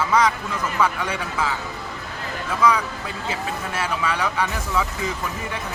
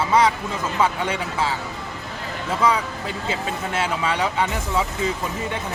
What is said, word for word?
สามารถคุณสมบัติอะไรต่างๆแล้วก็เป็นเก็บเป็นคะแนนออกมาแล้วอาร์เนส สล็อตคือคนที่ได้คะแนน